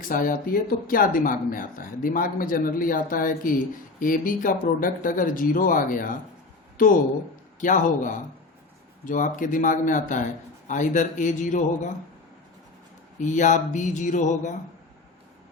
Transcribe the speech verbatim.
आ जाती है तो क्या दिमाग में आता है? दिमाग में जनरली आता है कि ए बी का प्रोडक्ट अगर जीरो आ गया तो क्या होगा? जो आपके दिमाग में आता है आइदर ए जीरो होगा या बी जीरो होगा